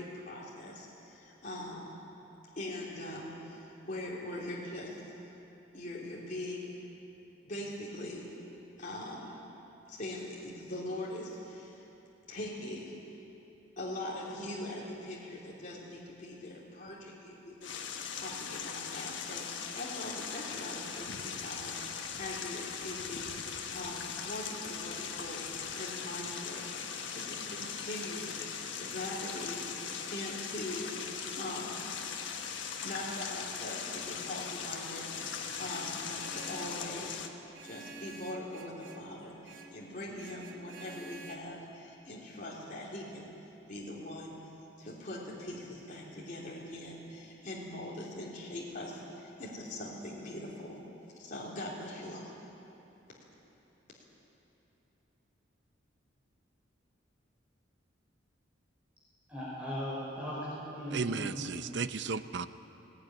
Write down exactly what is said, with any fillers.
process. Um, and um, where, where you're just, you're, you're being basically um, saying the Lord is taking a lot of you out of the picture that doesn't need to be there, purging you. We were talking about that. So that's all, that's what I was thinking about as we were speaking. Um, more than the Lord's story, for the time to continue to rapidly and to um, not allow ourselves to be called about it, um, but always just be vulnerable with the Father and bring Him whatever we have and trust that He can be the one to put the pieces back together again and mold us and shape us into something beautiful. So God bless you all. Uh, Amen, sis. Thank you so much.